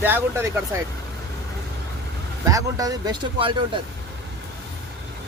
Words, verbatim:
bag ఉంటుంది ఇక్కడ side bag ఉంటుంది బెస్ట్ క్వాలిటీ ఉంటుంది